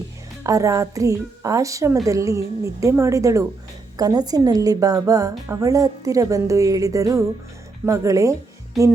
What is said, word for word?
ಆ ರಾತ್ರಿ ಆಶ್ರಮದಲ್ಲಿ ನಿದ್ದೆ ಮಾಡಿದಳು. ಕನಸಿನಲ್ಲಿ ಬಾಬಾ ಅವಳ ಹತ್ತಿರ ಬಂದು ಹೇಳಿದರು, ಮಗಳೇ, ನಿನ್ನ